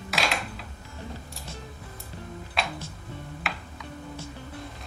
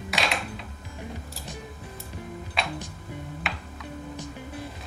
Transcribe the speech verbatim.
(no speech)